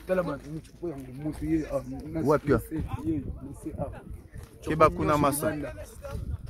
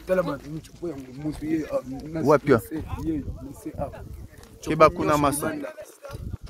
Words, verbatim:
Wapi? Keba kuna masa.